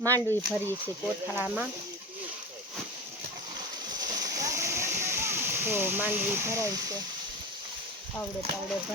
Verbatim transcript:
માંડવી ભરીએ છીએ કોથળામાં. તો માંડવી ભરાય છે આવડે તાવડે.